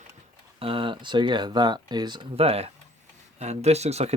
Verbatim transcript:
Uh, so yeah, that is there. And this looks like a